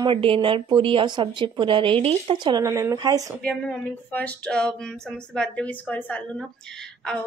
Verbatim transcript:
मोर dinner पूरी और सब्जी पूरा रेडी तो चलो ना मैं खाइसु। हमने मम्मी को फर्स्ट समोसे बात विश कर सारू ना आ